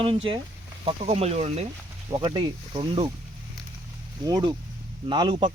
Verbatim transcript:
నుంచే పక్క కొమ్మలు చూడండి, ఒకటి రెండు మూడు నాలుగు పక్క